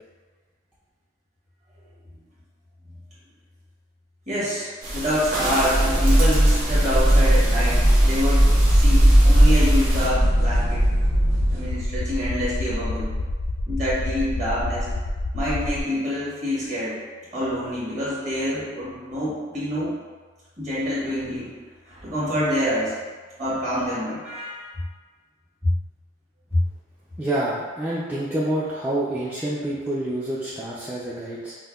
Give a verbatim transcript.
Yes, without stars, when people step outside at night, they would see only a huge dark blanket, I mean, stretching endlessly above them. That deep darkness might make people feel scared or lonely because there would no be no gentle twinkling to comfort their eyes or calm their mind. Yeah, and think about how ancient people used stars as a guides.